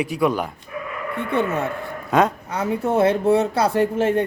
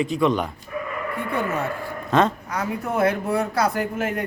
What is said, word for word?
কি করলা? কি করব আর? হ্যাঁ, আমি তো এর বইয়ের কাছে কুলাই যাই।